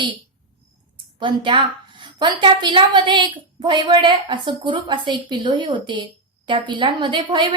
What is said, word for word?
पण त्या पण त्या पिलामध्ये एक भयवडे असं कुरूप असे एक पिल्लूही होते. त्या पिलांमध्ये भय